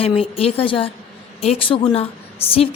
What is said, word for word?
हमें एक हज़ार एक सौ गुना शिव